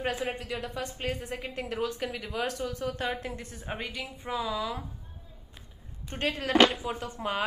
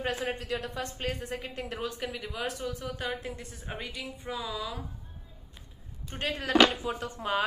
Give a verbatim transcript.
resonate with you at the first place. The second thing, the roles can be reversed also. Third thing, this is a reading from today till the twenty-fourth of March.